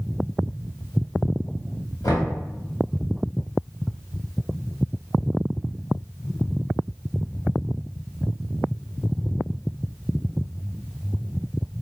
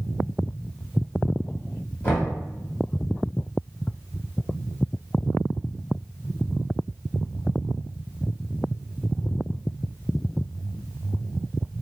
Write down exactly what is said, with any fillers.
(no speech)